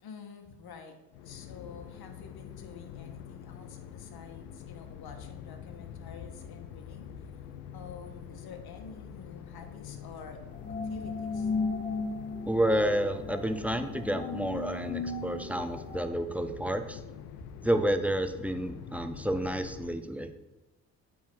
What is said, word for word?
Mm, right. So, have you been doing anything else besides, you know, watching documentaries and reading? Um, is there any new hobbies or activities? Well, I've been trying to get more and explore some of the local parks. The weather has been um, so nice lately.